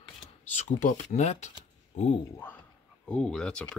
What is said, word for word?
Scoop up net. Ooh, ooh, that's a pretty